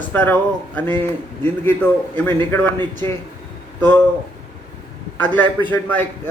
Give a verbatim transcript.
હસતા રહો અને જિંદગી તો એમાં નીકળવાની જ છે. તો આગલા એપિસોડમાં એક